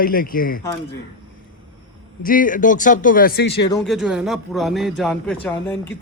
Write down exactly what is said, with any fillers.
लेके आए। हाँ जी जी डॉक्टर साहब, तो वैसे ही शेरों के जो है ना पुराने जान पहचान है, इनकी